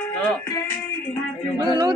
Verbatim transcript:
No. No, no.